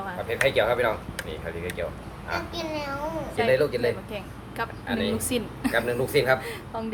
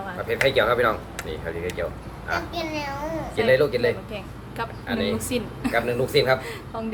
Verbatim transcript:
ผัดเผ็ดไข่เจียวครับพี่น้องนี่ผัดเผ็ดไข่เจียวอ่ะกินแล้วกินเลยลูกกินเลยกับหนึ่งลูกชิ้นกับหนึ่งลูกชิ้นครับ